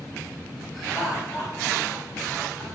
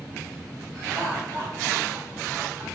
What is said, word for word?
(no speech)